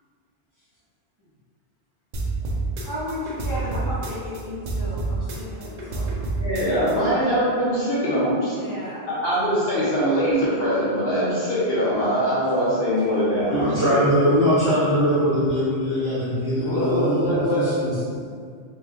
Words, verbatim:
How would you get a puppy into a Yeah, man, I'm, I'm sick of them. I'm, s- Yeah. I I would say something laser present, but I'm sick of them. I, I don't want to say more than that. We're I'm gonna try to sick. del- we're gonna try to deliver the D V D. I gotta get it uh, Look, look, look, listen.